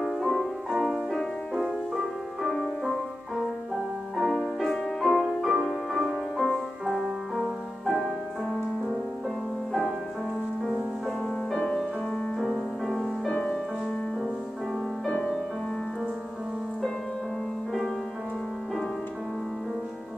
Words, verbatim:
(no speech)